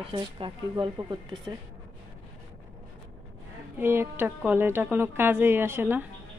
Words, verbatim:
পাশে কাকি গল্প করতেছে। এই একটা কল, এটা কোনো কাজেই আসে না।